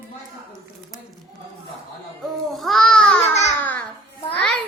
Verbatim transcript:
Oha!